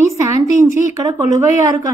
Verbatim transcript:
శాంతించి ఇక్కడ కొలువయ్యారు.